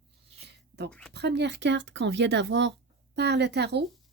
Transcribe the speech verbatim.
Donc, première carte qu'on vient d'avoir par le tarot,